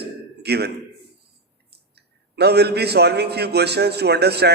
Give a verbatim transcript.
given. Now we'll be solving few questions to understand